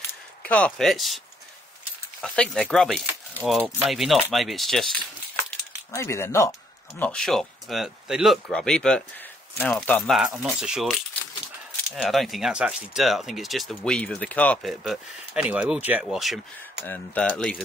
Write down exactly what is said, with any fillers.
carpets, I think they're grubby, or maybe not, maybe it's just, maybe they're not, I'm not sure, but they look grubby, but now I've done that, I'm not so sure. Yeah, I don't think that's actually dirt, I think it's just the weave of the carpet, but anyway, we'll jet wash them and uh, leave them